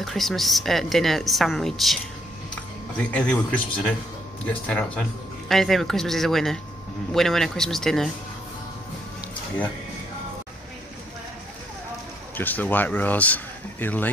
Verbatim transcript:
A Christmas uh, dinner sandwich. I think anything with Christmas in it gets ten out of ten. Anything with Christmas is a winner. Mm-hmm. Winner, winner, Christmas dinner. Yeah. Just the White Rose in Leeds.